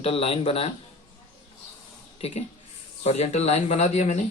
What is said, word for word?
Line बनाया, ठीक है, हॉरिजॉन्टल लाइन बना दिया मैंने।